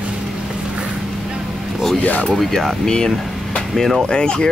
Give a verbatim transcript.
What we got? What we got? Me and me and old Hank here.